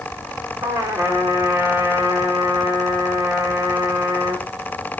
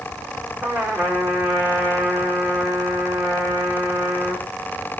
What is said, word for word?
(no speech)